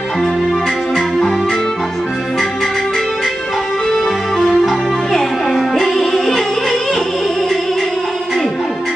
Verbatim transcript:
(no speech)